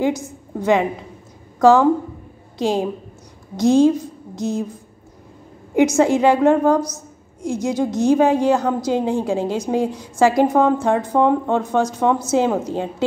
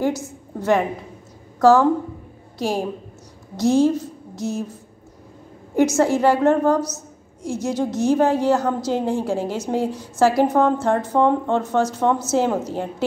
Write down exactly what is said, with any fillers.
It's went. Come, came. Give, give. It's a irregular verbs. ये जो give है ये हम चेंज नहीं करेंगे, इसमें सेकंड फॉर्म, थर्ड फॉर्म और फर्स्ट फॉर्म सेम होती हैं.